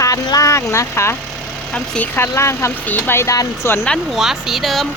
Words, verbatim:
คานล่างนะคะทำสีคานล่างทำสีใบดันส่วนด้านหัวสีเดิม